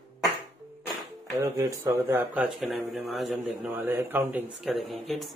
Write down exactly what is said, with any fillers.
Hello kids, स्वागत है आपका आज के नए वीडियो में। आज हम देखने वाले हैं काउंटिंग्स। क्या देखेंगे किड्स?